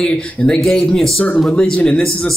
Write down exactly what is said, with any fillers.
and they gave me a certain religion and this is a